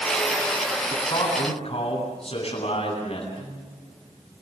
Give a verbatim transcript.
The chart we call socialized method.